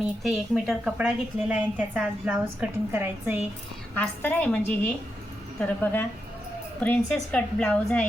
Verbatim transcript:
मी इथे एक मीटर कपडा घेतलेला आहे आणि त्याचा आज ब्लाऊज कटिंग करायचं आहे. अस्तर आहे म्हणजे हे. तर बघा प्रिन्सेस कट ब्लाऊज आहे.